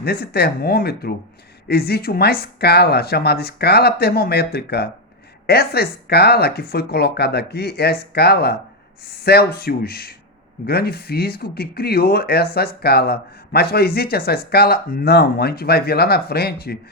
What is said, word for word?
Nesse termômetro existe uma escala chamada escala termométrica. Essa escala que foi colocada aqui é a escala Celsius. Um grande físico que criou essa escala. Mas só existe essa escala? Não. A gente vai ver lá na frente